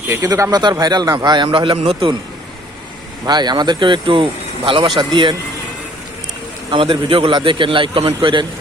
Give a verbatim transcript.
কিন্তু আমরা তো আর ভাইরাল না ভাই, আমরা হইলাম নতুন ভাই। আমাদেরকেও একটু ভালোবাসা দিয়েন, আমাদের ভিডিওগুলো দেখেন, লাইক কমেন্ট করেন।